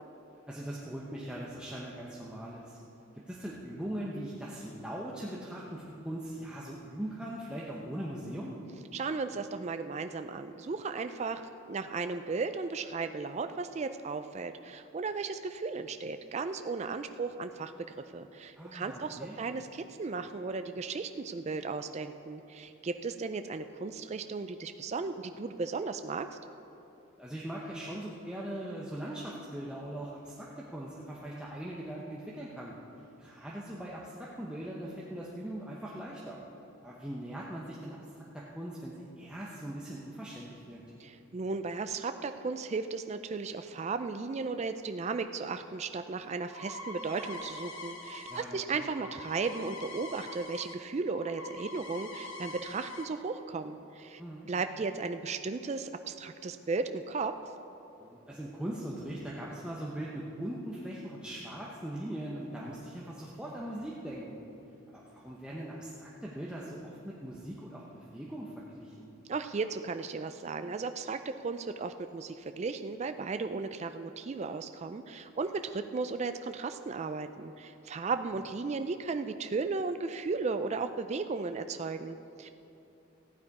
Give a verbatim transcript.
Also das beruhigt mich ja, dass es scheinbar ganz normal ist. Gibt es denn Übungen, wie ich das laute Betrachten von Kunst ja so üben kann, vielleicht auch ohne Museum? Schauen wir uns das doch mal gemeinsam an. Suche einfach nach einem Bild und beschreibe laut, was dir jetzt auffällt oder welches Gefühl entsteht, ganz ohne Anspruch an Fachbegriffe. Du kannst Ah, auch so okay. kleine Skizzen machen oder die Geschichten zum Bild ausdenken. Gibt es denn jetzt eine Kunstrichtung, die dich beson die du besonders magst? Also ich mag ja schon so gerne so Landschaftsbilder oder auch abstrakte Kunst, einfach weil ich da eigene Gedanken entwickeln kann. Gerade so bei abstrakten Bildern, da fällt mir das Üben einfach leichter. Aber wie nähert man sich denn abstrakter Kunst, wenn sie erst so ein bisschen unverständlich wirkt? Nun, bei abstrakter Kunst hilft es natürlich, auf Farben, Linien oder jetzt Dynamik zu achten, statt nach einer festen Bedeutung zu suchen. Lass Ja, dich okay. einfach mal treiben und beobachte, welche Gefühle oder jetzt Erinnerungen beim Betrachten so hochkommen. Mhm. Bleibt dir jetzt ein bestimmtes abstraktes Bild im Kopf? Also im Kunstunterricht, da gab es mal so ein Bild mit bunten Flächen und schwarzen Linien und da musste ich einfach sofort an Musik denken. Aber warum werden denn abstrakte Bilder so oft mit Musik und auch Bewegung verglichen? Auch hierzu kann ich dir was sagen. Also abstrakte Kunst wird oft mit Musik verglichen, weil beide ohne klare Motive auskommen und mit Rhythmus oder jetzt Kontrasten arbeiten. Farben und Linien, die können wie Töne und Gefühle oder auch Bewegungen erzeugen.